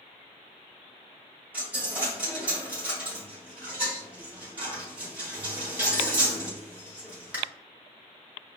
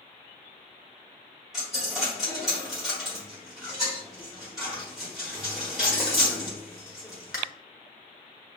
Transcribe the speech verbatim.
(no speech)